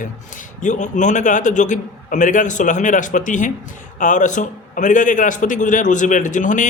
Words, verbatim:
ये उन्होंने कहा था, जो कि अमेरिका के सोलहवें राष्ट्रपति हैं। और अमेरिका के एक राष्ट्रपति गुजरे हैं रूजवेल्ट, जिन्होंने